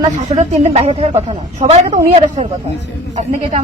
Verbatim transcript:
না শাশুড়ের তিন দিন বাইরে থাকার কথা না, সবার আগে তো উনি অ্যারেস্ট হওয়ার কথা। আপনি কি এটা